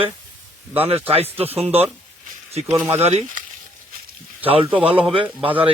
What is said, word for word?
ধানের সাইজটা সুন্দর, চিকন মাঝারি, চাউলটা ভালো হবে। বাজারে